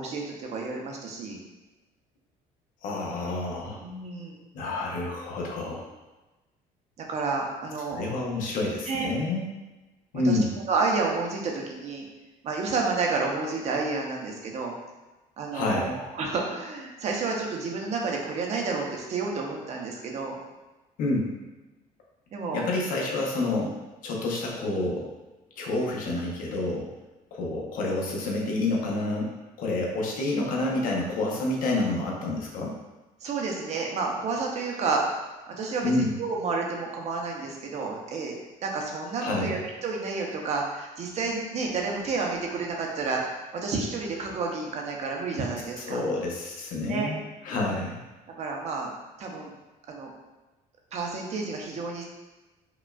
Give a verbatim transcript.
えとけば言われましたし。うあん。あ、なるほど。だから、あそれのは面白いですね。ね。私こうん。のアイデアを思いついた時に、ま、予算がないから思いついたアイデアなんですけど、あの、はい。最初はちょっと自分の中でこれはないだろうって捨てようと思ったんですけど。うん。でもやっぱり最初はその、ちょっとしたこう、恐怖じゃないけど、こう、これを進めていいのかな、これ押していいのかなみたいな怖さみたいなのもあったんですか？そうですね、ま、怖さというか、私は別にどうん。う思われても構わないんですけど、ええ、なんかそんなことやるはい。人いないよとか、実際ね、誰も手を挙げてくれなかったら、私ひとりで書くわけにいかないから無理じゃないですか。そうですね。ね。はい。だからまあ、多分あの、パーセンテージが非常に